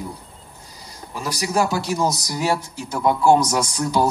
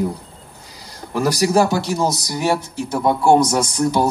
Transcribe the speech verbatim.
Он навсегда покинул свет и табаком засыпал